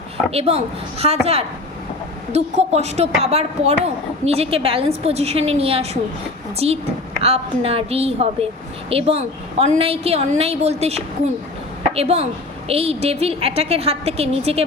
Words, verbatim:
এবং হাজার দুঃখ কষ্ট পাবার পরও নিজেকে ব্যালেন্স পজিশনে নিয়ে আসুন। জিত আপনারই হবে এবং অন্যায়কে অন্যায় বলতে শিখুন এবং এই ডেভিল অ্যাটাকের হাত থেকে নিজেকে